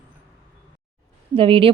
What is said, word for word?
இந்த வீடியோ